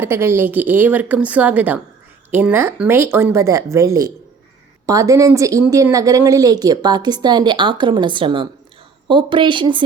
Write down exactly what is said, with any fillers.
വാർത്തകളിലേക്ക് ഏവർക്കും സ്വാഗതം. ഇന്ന് മെയ് ഒൻപത് വെള്ളി. പതിനഞ്ച് ഇന്ത്യൻ നഗരങ്ങളിലേക്ക് പാകിസ്ഥാന്റെ ആക്രമണ ശ്രമം. ഓപ്പറേഷൻ